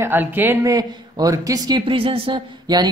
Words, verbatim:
alkane में और किसकी प्रेजेंस यानी